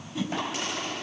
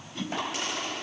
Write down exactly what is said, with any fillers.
(no speech)